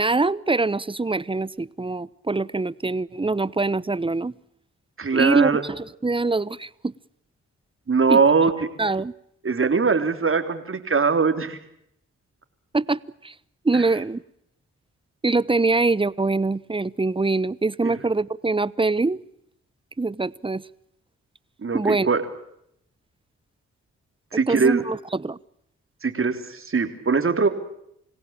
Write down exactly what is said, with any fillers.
nadan, pero no se sumergen así como por lo que no tienen, no, no pueden hacerlo, ¿no? Y los Claro, muchachos cuidan los huevos. Y no, que, que- complicado. ese animal se estaba complicado, oye. No lo- y lo tenía ahí yo, bueno, el pingüino. Y es que me acordé porque hay una peli que se trata de eso. No, que Bueno, cua- si entonces quieres, vamos a otro. si quieres, si pones otro.